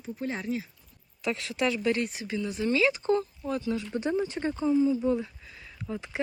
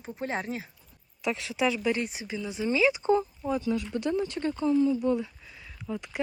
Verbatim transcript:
популярні. Так що теж беріть собі на замітку. От наш будиночок, в якому ми були. От